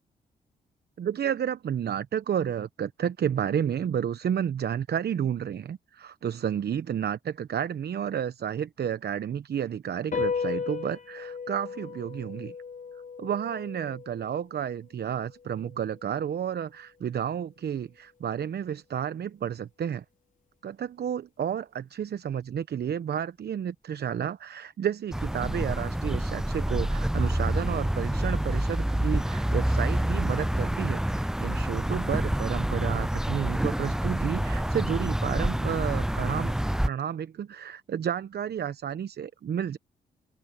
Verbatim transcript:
देखिए, अगर आप नाटक और अ, कथक के बारे में भरोसेमंद जानकारी ढूंढ रहे हैं, तो संगीत नाटक अकादमी और अ, साहित्य अकादमी की आधिकारिक वेबसाइटों पर काफ़ी उपयोगी होंगी। वहाँ इन अ, कलाओं का इतिहास, प्रमुख कलाकारों और अ, विधाओं के बारे में विस्तार में पढ़ सकते हैं। कथक को और अच्छे से समझने के लिए भारतीय नृत्यशाला जैसी किताबें या राष्ट्रीय शैक्षिक अनुशासन और परीक्षण परिषद की वेबसाइट भी मदद करती है। इन स्रोतों पर परंपरा, तकनीक और प्रस्तुति से जुड़ी पारं अ, पराम प्रामाणिक जानकारी आसानी से मिल